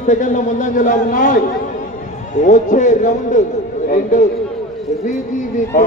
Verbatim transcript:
సెకండ్ల ముందంజలో ఉన్నాయి. వచ్చే రౌండ్ రెండు